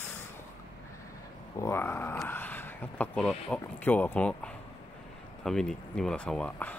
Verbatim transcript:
うわあ、やっぱこの、お今日はこのために二村さんは